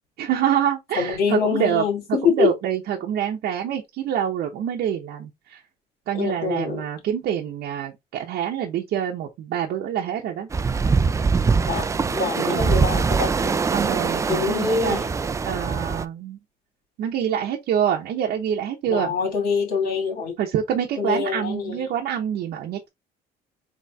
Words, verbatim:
Phòng Thôi riêng luôn cũng ha. được, thôi cũng được đi, thôi cũng ráng ráng đi, kiếp lâu rồi cũng mới đi làm. Coi như Ừ, là làm, ừ. à, kiếm tiền, à, cả tháng là đi chơi một ba bữa là hết rồi đó. Ờ, làm gì có gì đâu. Ừm, Tự nhiên. ờ, má ghi lại hết chưa? Nãy giờ đã ghi lại hết chưa? Rồi, tôi ghi, tôi ghi rồi. Hồi xưa có mấy cái Tôi quán ghi rồi ăn, nè mấy cái nè. quán ăn gì mà ở Nha